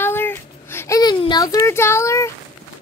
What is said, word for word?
dollar, and another dollar.